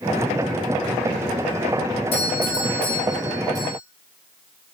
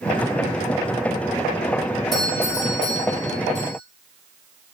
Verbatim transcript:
(no speech)